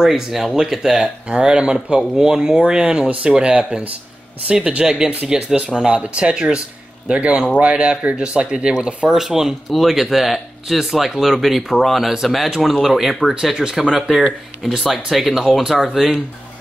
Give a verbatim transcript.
Crazy. Now look at that. Alright, I'm going to put one more in and let's see what happens. Let's see if the Jack Dempsey gets this one or not. The Tetras, they're going right after it just like they did with the first one. Look at that. Just like little bitty piranhas. Imagine one of the little Emperor Tetras coming up there and just like taking the whole entire thing.